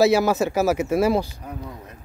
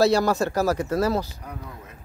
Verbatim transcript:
playa más cercana que tenemos. Ah, no, bueno.